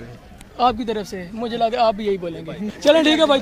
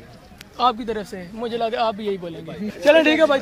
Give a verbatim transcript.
आपकी तरफ से, मुझे लगा आप भी यही बोलेंगे। चलें ठीक है भाई।